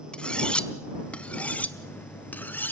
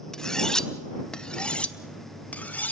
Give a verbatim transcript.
(no speech)